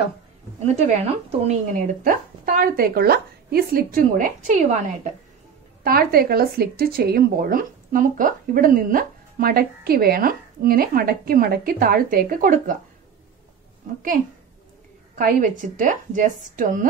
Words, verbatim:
എന്നിട്ട് വേണം തുണി ഇങ്ങനെ എടുത്ത് താഴത്തേക്കുള്ള ഈ സ്ലിറ്റും കൂടെ ചെയ്യുവാനായിട്ട്. താഴത്തേക്കുള്ള സ്ലിറ്റ് ചെയ്യുമ്പോഴും നമുക്ക് ഇവിടെ നിന്ന് മടക്കി വേണം, ഇങ്ങനെ മടക്കി മടക്കി താഴത്തേക്ക് കൊടുക്കുക. ഓക്കെ, കൈ വെച്ചിട്ട് ജസ്റ്റ് ഒന്ന്